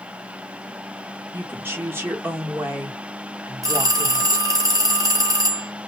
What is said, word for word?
You can choose your own way and walk in it.